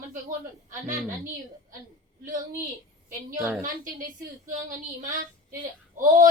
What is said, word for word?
มันเป็นคนอันนั้นอันนี้อันเรื่องนี้เป็นยอดมันจึงได้ซื้อเครื่องอันนี้มาโอ้